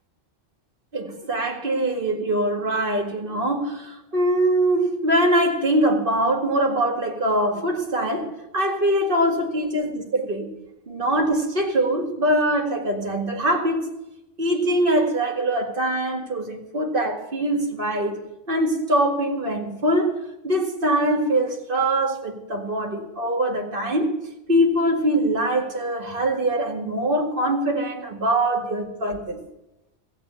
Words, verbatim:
Exactly, you're right, you know. Mm, when I think about more about like uh, food style, I feel it also teaches discipline. Not strict rules, but like a gentle habits. Eating at regular time, choosing food that feels right, and stopping when full. This style feels trust with the body. Over the time, people feel lighter, healthier, and more confident about their choices.